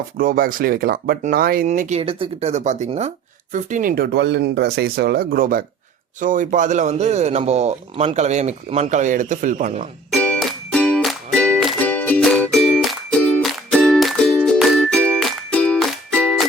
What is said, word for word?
Of grow பேக்ஸ்லேயே வைக்கலாம். But நான் இன்றைக்கி எடுத்துக்கிட்டது பார்த்திங்கன்னா fifteen into டுவெல்ன்ற சைஸோட grow bag. So இப்போ அதில் வந்து நம்ம மண் கலவையை மிக் மண் கலவையை எடுத்து ஃபில் பண்ணலாம்.